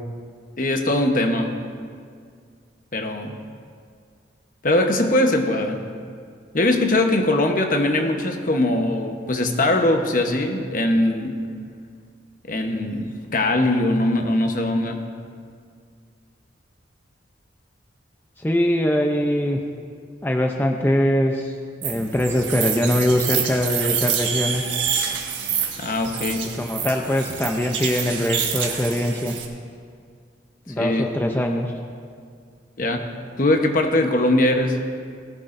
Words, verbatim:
Sí, es todo un tema, pero, pero de que se puede, se puede. Yo había escuchado que en Colombia también hay muchas como, pues, startups y así, en, en Cali o no, o no sé dónde. Sí, hay, hay bastantes empresas, pero yo no vivo cerca de esas regiones. Ah, ok. Y como tal, pues también piden el resto de experiencia, dos o tres Sí, años. ya. ¿Tú de qué parte de Colombia eres?